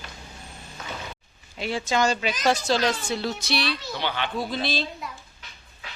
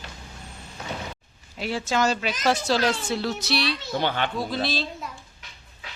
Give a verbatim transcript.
এই হচ্ছে আমাদের ব্রেকফাস্ট চলে এসেছে, লুচি, ঘুগনি,